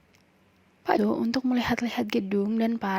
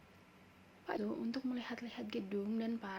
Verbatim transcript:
Pak, untuk melihat-lihat gedung dan para